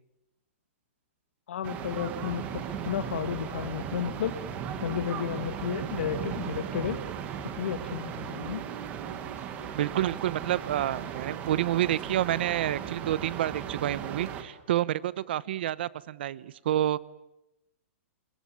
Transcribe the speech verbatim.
हाँ, मतलब वैसे ही मतलब इतना फाड़ू दिखाया मतलब मतलब जल्दी जल्दी आने के लिए डायरेक्ट देखते हुए ये अच्छा है। बिल्कुल बिल्कुल मतलब अ, मैंने पूरी मूवी देखी और मैंने एक्चुअली दो तीन बार देख चुका हूँ ये मूवी। तो मेरे को तो काफी ज्यादा पसंद आई इसको।